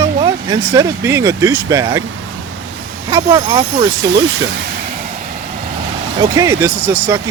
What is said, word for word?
You know what? Instead of being a douchebag, how about offer a solution? Okay, this is a sucky